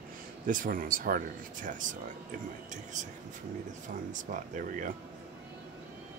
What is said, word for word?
This one was harder to test, so it might take a second for me to find the spot. There we go.